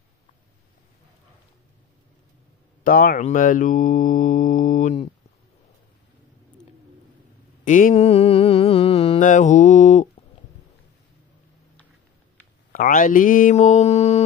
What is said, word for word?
تعملون إنه عليم